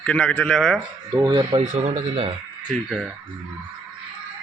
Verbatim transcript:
ਕਿੰਨਾ ਕੁ ਚੱਲਿਆ ਹੋਇਆ? ਦੋ ਹਜ਼ਾਰ ਬਾਈ ਸੌ ਘੰਟਾ ਚੱਲਿਆ। ਠੀਕ ਹੈ।